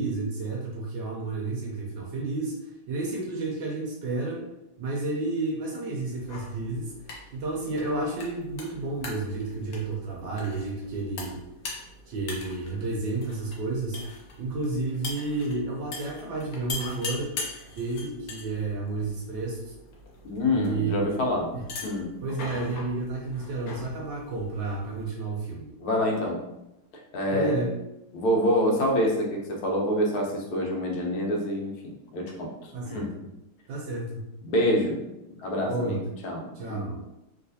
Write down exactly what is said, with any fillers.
etcétera, porque o amor ele nem sempre tem final feliz, e nem sempre do jeito que a gente espera, mas ele. Mas também existem finais felizes. Então assim, eu acho ele muito bom mesmo, o jeito que o diretor trabalha, o jeito que ele, que ele representa essas coisas. Inclusive, eu vou até acabar de ver um agora dele, que é Amores Expressos. Hum, e, já ouvi falar. É. Hum. Pois é, a minha amiga tá aqui me esperando, só acabar a compra pra, pra continuar o filme. Vai lá então. É, é. Vou, vou só ver isso aqui que você falou, vou ver se eu assisto hoje o Medianeiras e enfim, eu te conto. Tá certo. Hum. Tá certo. Beijo. Abraço, amigo. Tchau. Tchau.